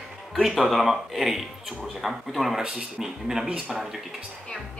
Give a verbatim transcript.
kõik peavad olema eri sugusega, muidu me oleme rassistid. nii, nüüd meil on viis bananitükikest.